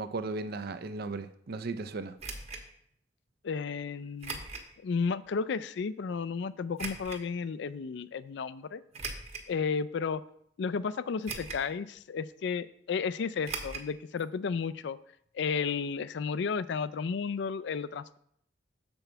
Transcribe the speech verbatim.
No me acuerdo bien la, el nombre. No sé si te suena. Eh, creo que sí, pero no, no, tampoco me acuerdo bien el, el, el nombre. Eh, pero lo que pasa con los isekais es que eh, sí es esto, de que se repite mucho. Él se murió, está en otro mundo, él lo transporta